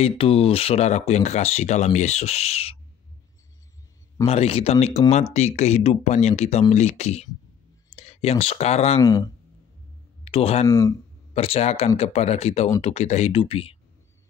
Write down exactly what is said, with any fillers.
Itu saudaraku yang kekasih dalam Yesus, mari kita nikmati kehidupan yang kita miliki, yang sekarang Tuhan percayakan kepada kita untuk kita hidupi.